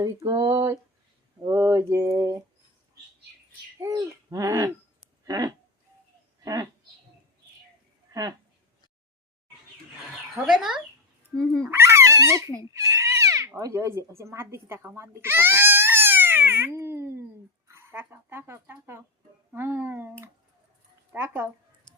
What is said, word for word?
কই ওই যে হ্যাঁ হ্যাঁ হ্যাঁ হ্যাঁ হবে না হুম হুম নেট নেই ওই যে ওই যে ওই যে মার দিকে তাকাও মার দিকে তাকাও হুম তাকাও তাকাও তাকাও হ্যাঁ তাকাও